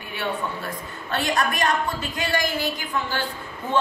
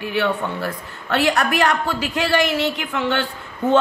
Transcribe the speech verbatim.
Bacteria और fungus. और ये अभी आपको दिखेगा ही नहीं कि फंगस हुआ